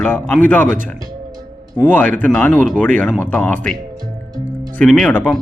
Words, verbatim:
അമിതാഭ് ബച്ചൻ. മൂവായിരത്തി നാനൂറ് കോടിയാണ് മൊത്തം ആസ്തി. സിനിമയോടൊപ്പം